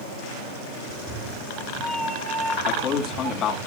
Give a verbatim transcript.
My clothes hung about.